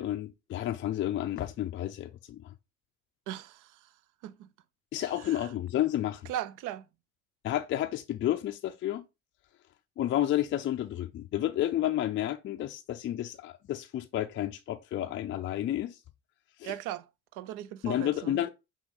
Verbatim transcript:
Und ja, dann fangen sie irgendwann an, was mit dem Ball selber zu machen. Ist ja auch in Ordnung, sollen sie machen. Klar, klar. Er hat er hat das Bedürfnis dafür und warum soll ich das unterdrücken? Der wird irgendwann mal merken, dass dass ihm das dass Fußball kein Sport für einen alleine ist. Ja klar, kommt doch nicht mit und dann wird Vorwärts, und ne? dann